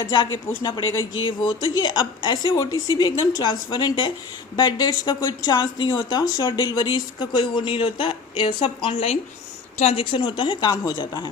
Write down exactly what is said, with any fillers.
जाके पूछना पड़ेगा ये वो। तो ये अब ऐसे ओटीसी भी एकदम ट्रांसपेरेंट है, बैड डेट्स का कोई चांस नहीं होता, शॉर्ट डिलीवरीज का कोई वो नहीं होता, सब ऑनलाइन ट्रांजेक्शन होता है, काम हो जाता है।